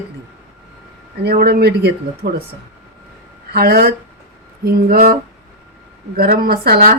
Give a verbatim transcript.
घेतली आणि एवढं मीठ घेतलं, थोडंसं हळद, हिंग, गरम मसाला,